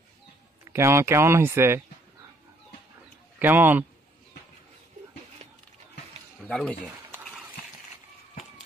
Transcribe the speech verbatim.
কেমন কেমন হয়েছে? কেমন? দারুণ হয়েছে।